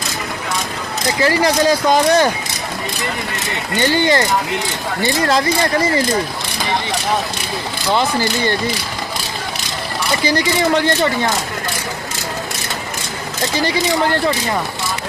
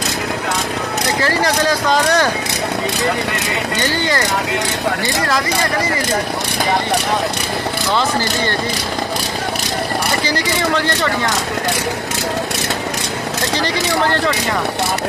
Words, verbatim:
ते केड़ी नस्ल है उस्ताद? नीली है, नीली रावी है कली नीली खास नीली है जी। किन्नी किन्नी उम्र दी झोटियां? किन्नी किन्नी उम्र दी झोटियां?